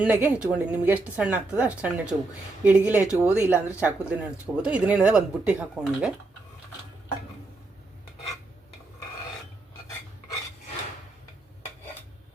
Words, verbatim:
ಸಣ್ಣಗೆ ಹೆಚ್ಚುಕೊಂಡಿನಿ. ನಿಮ್ಗೆ ಎಷ್ಟು ಸಣ್ಣ ಆಗ್ತದೆ ಅಷ್ಟು ಸಣ್ಣ ಹೆಚ್ಚೋಬೇಕು. ಇಡಗಿಲೆ ಹೆಚ್ಚಿಕೋಬೋದು, ಇಲ್ಲಾಂದರೆ ಚಾಕುದಿನ ಹೆಚ್ಚಿಕೋಬೋದು. ಇದನ್ನೇನದ ಒಂದು ಬುಟ್ಟಿಗೆ ಹಾಕೊಂಡೀಗ